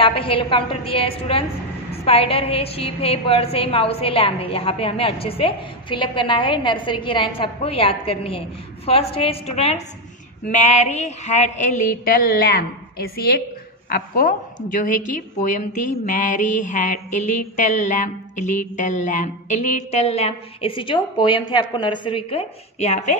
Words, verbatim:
यहाँ पे हेलीकॉप्टर दिया है स्टूडेंट्स, स्पाइडर है, शीप है, बर्ड्स है, माउस है, लैम्ब है। यहाँ पे हमें अच्छे से फिलअप करना है। नर्सरी की राइम्स आपको याद करनी है। फर्स्ट है students, Mary had a little lamb. ऐसी एक आपको जो है कि पोयम थी, Mary had a little lamb, a little lamb, a little lamb. ऐसी जो पोयम थे आपको नर्सरी के यहाँ पे